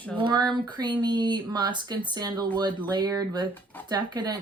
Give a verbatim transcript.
Warm, creamy musk and sandalwood layered with decadent